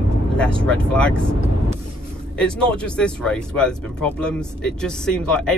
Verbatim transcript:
less red flags. It's not just this race where there's been problems, it just seems like